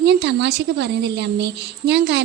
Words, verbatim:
ഞാൻ തമാശക്ക് പറയുന്നില്ല അമ്മേ, ഞാൻ